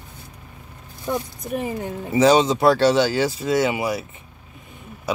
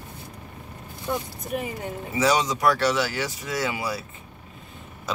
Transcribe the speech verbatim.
Cause it's raining. Like, that was the park I was at yesterday. I'm like,